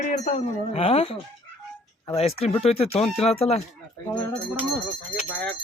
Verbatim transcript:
ಅದು ice cream ಬಿಟ್ಟು ಹೋಯ್ತು ತೊಗೊಂಡು ತಿನ್ನತ್ತಲ್ಲ.